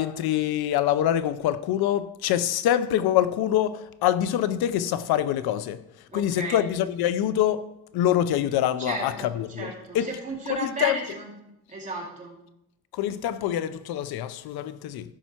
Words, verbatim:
entri a lavorare con qualcuno, c'è sempre qualcuno al di sopra di te che sa fare quelle cose. Quindi Ok, se tu hai bisogno di aiuto, loro ti aiuteranno a, a certo, capirlo. certo. Se E con funziona il bene, tempo, se non... Esatto. con il tempo viene tutto da sé, assolutamente sì.